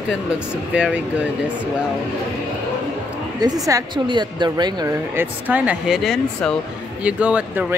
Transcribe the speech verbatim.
Chicken looks very good as well. This is actually at the Ringer. It's kind of hidden, so you go at the Ringer.